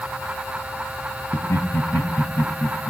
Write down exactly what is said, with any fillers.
(no speech)